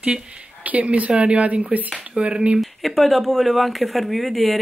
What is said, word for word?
che mi sono arrivati in questi giorni. E poi dopo volevo anche farvi vedere